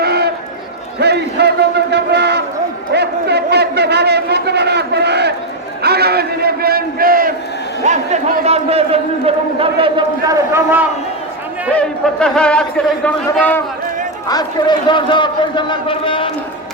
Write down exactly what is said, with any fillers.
সেই ষড়যন্ত্রকে আমরা ঐক্যবদ্ধভাবে মোকাবেলা করে আগামী দিনে বিএনপির রাষ্ট্রীয় ক্ষমতায়ন এই প্রত্যাশায় আজকের এই জনসভা আজকের এই জনসভা পরিচালনা করবেন